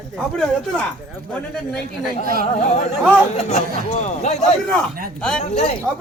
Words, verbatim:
அப்படியே எத்தனை one ninety-nine